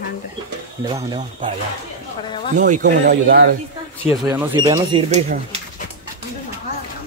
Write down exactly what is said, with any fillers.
¿Dónde va? ¿Dónde va? Para allá. Para allá abajo. No, ¿y cómo le va a ayudar? Si eso ya no sirve, ya no sirve, hija.